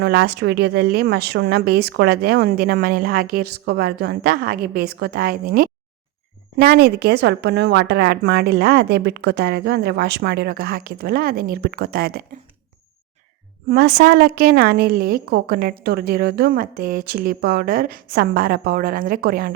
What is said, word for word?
Last ವಿಡಿಯೋದಲ್ಲಿ ಮಶ್ರೂಮ್ನ ಬೇಯಿಸ್ಕೊಳ್ಳೋದೆ ಒಂದಿನ ಮನೇಲಿ ಹಾಗೆ ಇರಿಸ್ಕೋಬಾರ್ದು ಅಂತ ಹಾಗೆ ಬೇಯಿಸ್ಕೊತಾ ಇದ್ದೀನಿ. ನಾನು ಇದಕ್ಕೆ ಸ್ವಲ್ಪನೂ ವಾಟರ್ ಆ್ಯಡ್ ಮಾಡಿಲ್ಲ, ಅದೇ ಬಿಟ್ಕೋತಾ ಇರೋದು. ಅಂದರೆ ವಾಶ್ ಮಾಡಿರೋವಾಗ ಹಾಕಿದ್ವಲ್ಲ ಅದೇ ನೀರು ಬಿಟ್ಕೋತಾ ಇದೆ. ಮಸಾಲಕ್ಕೆ ನಾನಿಲ್ಲಿ ಕೋಕೋನಟ್ ತುರಿದಿರೋದು ಮತ್ತು ಚಿಲ್ಲಿ ಪೌಡರ್, ಸಂಬಾರ ಪೌಡರ್ ಅಂದರೆ ಕೊರಿಯಾಂಡರ್